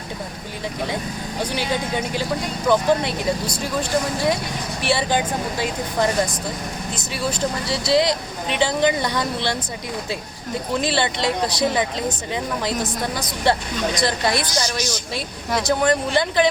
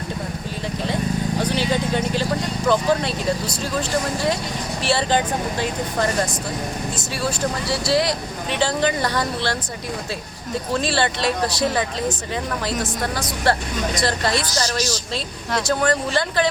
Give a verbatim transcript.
ते भातकुलीला केलं आहे, अजून एका ठिकाणी केलं पण ते प्रॉपर नाही केलं. दुसरी गोष्ट म्हणजे पी आर कार्डचा मुद्दा इथे फार गाजतो आहे. तिसरी गोष्ट म्हणजे जे क्रीडांगण लहान मुलांसाठी होते ते कोणी लाटले, कसे लाटले हे सगळ्यांना माहीत असताना सुद्धा त्याच्यावर काहीच कारवाई होत नाही. त्याच्यामुळे मुलांकडे